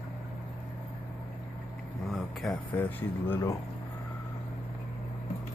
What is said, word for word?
I love catfish, he's little.